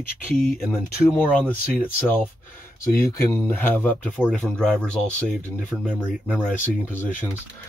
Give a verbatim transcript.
each key, and then two more on the seat itself. So you can have up to four different drivers all saved in different memory memorized seating positions.